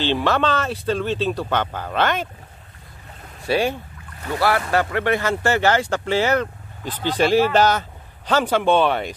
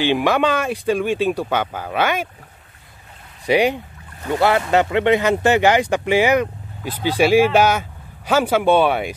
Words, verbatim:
Mama is still waiting to Papa, right? See? Look at the Prairie Hunter, guys, the player, especially the handsome boys.